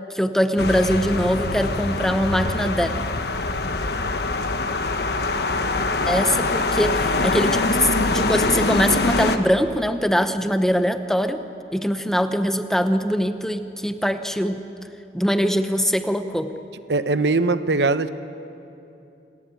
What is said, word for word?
que eu tô aqui no Brasil de novo e quero comprar uma máquina dela. Essa porque é aquele tipo de coisa que você começa com uma tela em branco, né? Um pedaço de madeira aleatório e que no final tem um resultado muito bonito e que partiu de uma energia que você colocou. É, é meio uma pegada